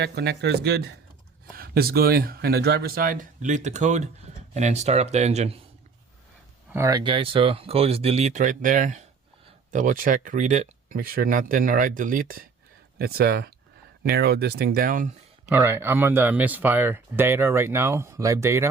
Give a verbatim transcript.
Connector is good. Let's go in, in the driver's side, delete the code, and then start up the engine. Alright guys, so code is delete right there. Double check, read it, make sure nothing. Alright, delete. Let's uh, narrow this thing down. Alright, I'm on the misfire data right now, live data.